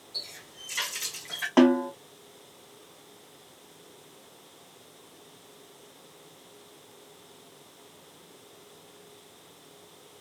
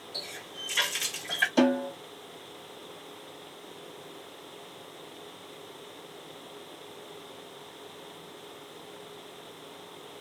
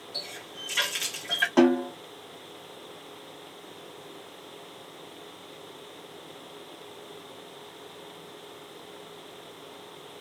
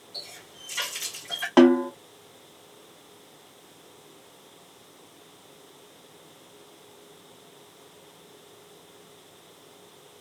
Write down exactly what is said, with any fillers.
(no speech)